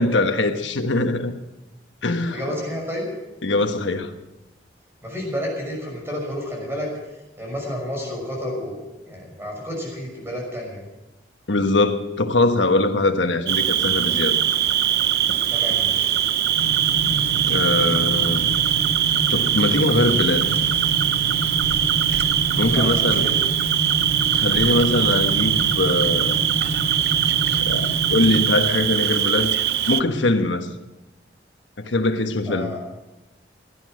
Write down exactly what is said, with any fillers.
انت ما لحقتش. إجابة صحيحة طيب؟ إجابة صحيحة. مفيش بلد كتير في الثلاث حروف خلي بالك، مثلا مصر وقطر و... يعني ما أعتقدش في بلد تانية. بالظبط. طب خلاص هقول لك واحدة تانية عشان دي كانت سهلة بزيادة. تمام ماشي. آه... طب ما تيجي نغير البلاد؟ ممكن ما عنديش مثلا مشكلة. خليني مثلا أجيب آه، قول لي أنت عايز حاجة تانية غير بلاد؟ ممكن فيلم مثلا، أكتب لك اسم فيلم. آه